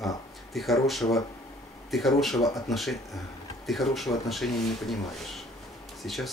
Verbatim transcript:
А, ты хорошего, ты хорошего отношения, ты хорошего отношения не понимаешь. Сейчас